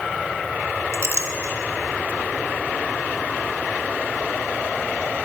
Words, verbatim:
(no speech)